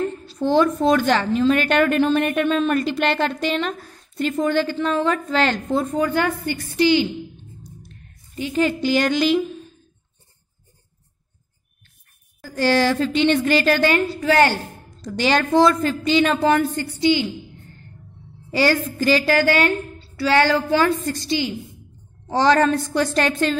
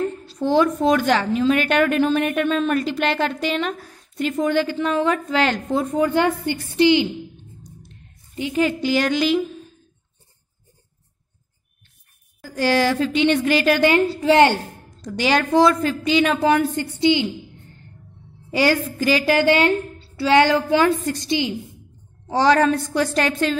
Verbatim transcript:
Four four जा, numerator और denominator में मल्टीप्लाई करते हैं ना, थ्री फोर जा कितना होगा ट्वेल्व, फोर फोर जा सिक्सटीन। ठीक है, clearly fifteen is greater than twelve, तो therefore fifteen upon sixteen is greater than twelve upon sixteen. और हम इसको इस टाइप से